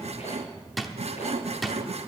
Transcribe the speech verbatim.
(no speech)